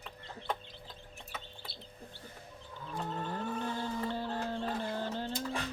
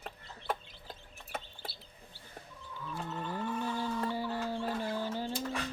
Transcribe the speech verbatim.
(no speech)